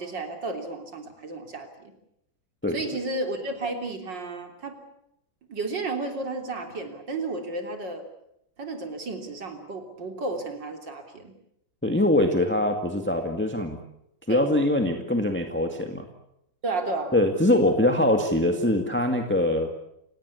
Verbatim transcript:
接下来它到底是往上涨还是往下跌。所以其实我觉得拍币它它有些人会说它是诈骗嘛，但是我觉得它的它的整个性质上不构不构成它是诈骗。对，因为我也觉得它不是诈骗，就像主要是因为你根本就没投钱嘛。对啊对啊。对，只是我比较好奇的是它那个